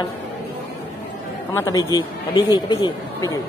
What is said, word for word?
Come on, Tabigi. Tabigi, Tabigi, Tabigi.